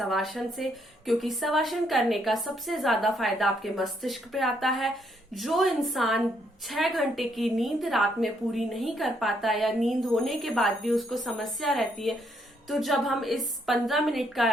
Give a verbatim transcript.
शवासन से, क्योंकि शवासन करने का सबसे ज्यादा फायदा आपके मस्तिष्क पे आता है। जो इंसान छह घंटे की नींद रात में पूरी नहीं कर पाता या नींद होने के बाद भी उसको समस्या रहती है, तो जब हम इस पंद्रह मिनट का